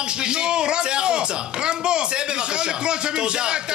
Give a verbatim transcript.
שלישי, צא החוצה. רמבו, לשאול את ראש הממשלה.